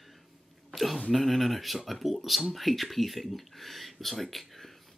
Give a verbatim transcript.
Oh, no, no, no, no. So I bought some H P thing. It was like